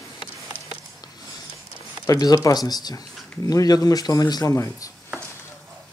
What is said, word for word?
по безопасности. Ну, я думаю, что она не сломается.